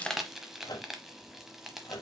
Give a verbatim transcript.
(no speech)